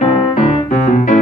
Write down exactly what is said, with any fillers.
(no speech)